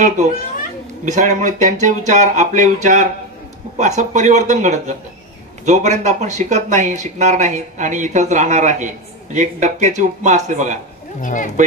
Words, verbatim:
मिसळण्यामुळे त्यांचे विचार आपले विचार असं परिवर्तन घडत जातं। जोपर्यंत आपण शिकत नाही, शिकणार नाही आणि इथंच राहणार आहे, म्हणजे एक डबक्याची उपमा असते बघा।